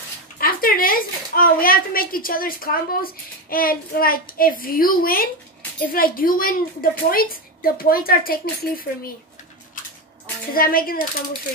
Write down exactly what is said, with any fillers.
After this, uh, we have to make each other's combos, and like if you win, if like you win the points, the points are technically for me. Because oh, yeah. I'm making the combo for you.